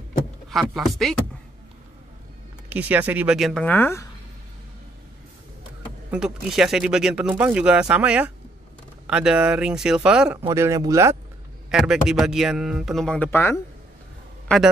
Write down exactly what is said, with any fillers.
hard plastik. Kisi A C di bagian tengah. Untuk kisi A C di bagian penumpang juga sama ya. Ada ring silver, modelnya bulat. Airbag di bagian penumpang depan.